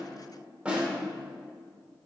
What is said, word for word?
(no speech)